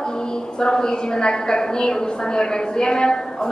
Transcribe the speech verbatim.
I co roku jeździmy na kilka dni, również sami organizujemy.